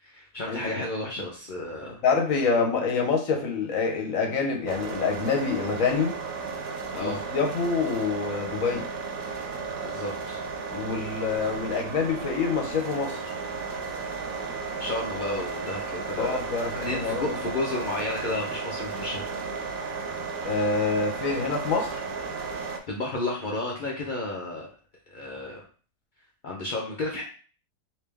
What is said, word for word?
مش عارف دي حاجة حلوة والّا وحشة بس أنت عارف هي م هي مصيف ال الأجانب يعني الأجنبي الغني آه. مصيفه دبي. بالضبط. وال والأجنبي الفقير مصيفه مصر. شرم بقى ودهب كده آه قاعدين في ج في جزر معيّنة كده ما فيش مصري بيخشها. آآ فين هنا في مصر؟ في البحر الأحمر آه هتلاقي كده آآ عند شرم كده في ح